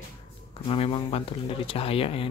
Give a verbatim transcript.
karena memang pantulan dari cahaya yang